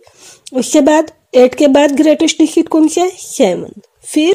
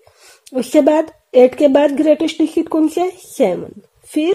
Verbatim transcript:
उसके बाद एट के बाद ग्रेटेस्ट डिजिट कौन सा है? सेवन। फिर